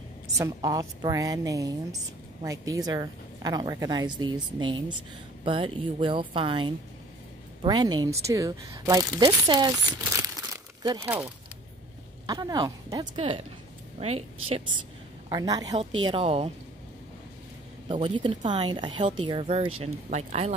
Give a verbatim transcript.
some off-brand names. Like these are, I don't recognize these names, but you will find brand names too. Like this says good health. I don't know. That's good, right? Chips are not healthy at all. But when you can find a healthier version, like I like